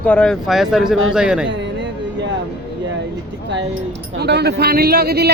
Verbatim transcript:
করার ফায়ার সার্ভিসের কোনো জায়গা নাই। মোটামুটি পানির লগে দিলে